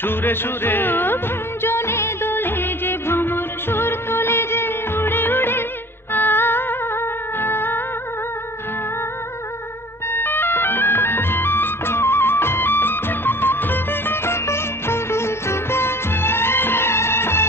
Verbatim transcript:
সুরে সুরে গুঞ্জনে দোলে যে ভ্রমর সুর তোলে যে উড়ে উড়ে